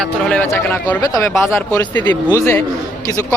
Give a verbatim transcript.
হলে বেচাকেনা করবে, তবে বাজার পরিস্থিতি বুঝে কিছু